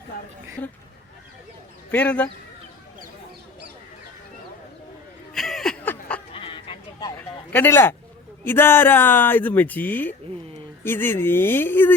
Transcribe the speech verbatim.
പേരെന്താ? കണ്ടില്ല? ഇതാരാ? ഇത് മെച്ചി, ഇത് നീ, ഇത്